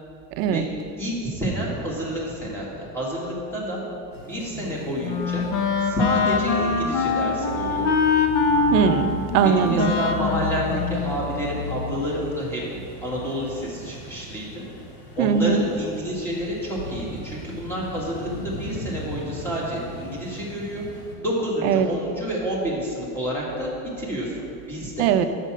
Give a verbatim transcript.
Evet. Ve ilk senen hazırlık senendi. Hazırlıkta da bir sene boyunca sadece İngilizce dersi görüyordum. Hımm, Benim anladım. mesela mahallemdeki abilerim, ablalarım da hep Anadolu Lisesi çıkışlıydı. Hı hı. Onların İngilizceleri çok iyiydi. Çünkü bunlar hazırlıkta bir sene boyunca sadece İngilizce görüyor. dokuzuncu Evet. onuncu ve on birinci sınıf olarak da bitiriyorsun. Bizde Evet.